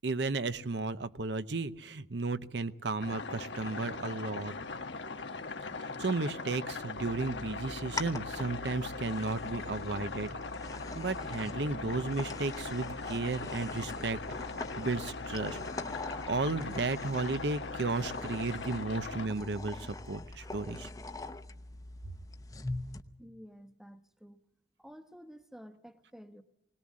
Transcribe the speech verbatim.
Even a small apology note can calm a customer a lot. So mistakes during busy session sometimes cannot be avoided, but handling those mistakes with care and respect builds trust. All that holiday chaos create the most memorable support stories. Yes, that's true. Also, this uh, tech failure.